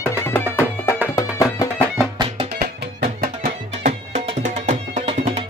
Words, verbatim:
(no speech)